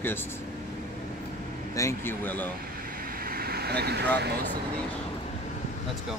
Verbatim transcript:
Focused. Thank you, Willow. And I can drop most of the leash. Let's go.